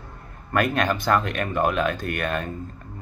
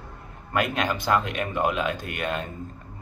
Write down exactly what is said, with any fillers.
Mấy ngày hôm sau thì em gọi lại thì